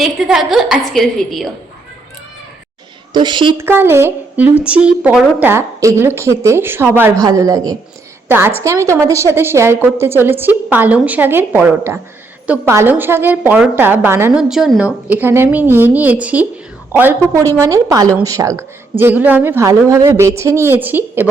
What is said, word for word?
দেখতে থাকো আজকের ভিডিও। তো শীতকালে লুচি পরোটা এগুলো খেতে সবার ভালো লাগে। তো আজকে আমি তোমাদের সাথে শেয়ার করতে চলেছি পালং শাকের পরোটা। তো পালং শাকের পরোটা বানানোর জন্য এখানে আমি নিয়ে নিয়েছি অল্প পরিমাণের পালং শাক, যেগুলো আমি ভালোভাবে বেছে নিয়েছি এবং